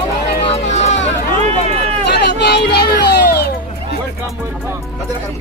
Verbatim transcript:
Welcome, welcome.